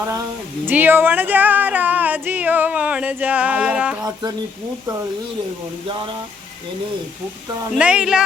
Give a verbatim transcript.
જીઓ વણજારા જીઓ વણજારા કાચની પૂતળી રે વણજારા એને ફૂટતા નહીં.